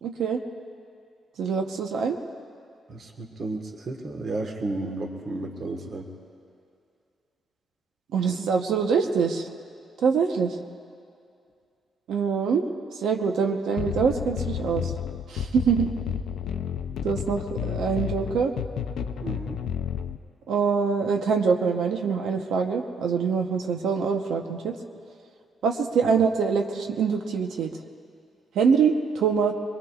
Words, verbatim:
Okay. Wie loggst du das ein? Ist McDonald's älter? Ja, schon loggt von McDonald's ein. Und das ist absolut richtig. Tatsächlich. Mhm. Sehr gut, damit dein McDonald's kennst du dich aus. Du hast noch einen Joker. Uh, äh, kein Joker, meine ich. Und noch eine Frage. Also die hundertfünfundzwanzigtausend Euro Frage kommt jetzt. Was ist die Einheit der elektrischen Induktivität? Henry, Thomas,